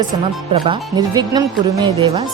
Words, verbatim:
సమప్రభ నిర్విఘ్నం కురుమే దేవ